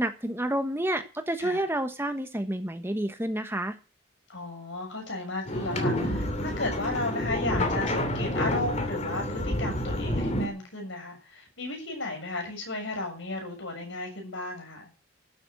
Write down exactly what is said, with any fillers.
หนักถึงอารมณ์เนี่ยก็จะช่วยให้ค่ะเราสร้างนิสัยใหม่ๆได้ดีขึ้นนะคะ อ๋อเข้าใจมากขึ้นแล้วค่ะถ้าเกิดว่าเรานะคะอยากจะสังเกตอารมณ์หรือว่าพฤติกรรมตัวเองให้แม่นขึ้นนะคะมีวิธีไหนไหมคะที่ช่วยให้เราเนี่ยรู้ตัวได้ง่ายขึ้นบ้างอะค่ะ